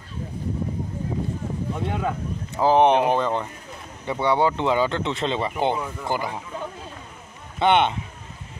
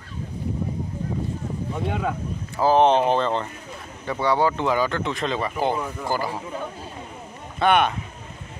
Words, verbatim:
Amira. Oh, oh, oh. The bravo to a lot to show you what. Oh, got on. Ah.